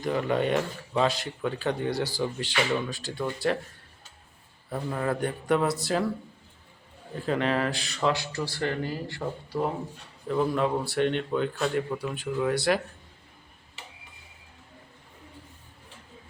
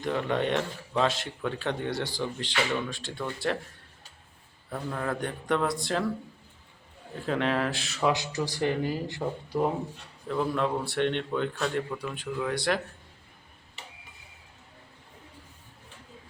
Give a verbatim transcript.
বিদ্যালয়ের বার্ষিক পরীক্ষা দুই হাজার চব্বিশ সালে অনুষ্ঠিত হচ্ছে। আপনারা দেখতে পাচ্ছেন এখানে ষষ্ঠ শ্রেণী, সপ্তম এবং নবম শ্রেণীর পরীক্ষা দিয়ে প্রথম শুরু হয়েছে।